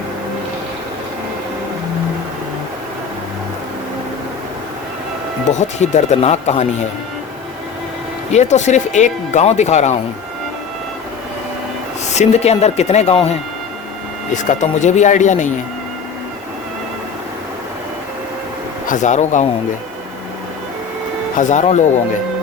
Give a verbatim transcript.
बहुत ही दर्दनाक कहानी है। ये तो सिर्फ एक गांव दिखा रहा हूँ। सिंध के अंदर कितने गांव हैं इसका तो मुझे भी आइडिया नहीं है। हजारों गांव होंगे, हजारों लोग होंगे।